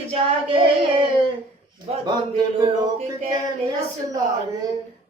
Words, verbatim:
जागे बंदे लोग कहने असलागे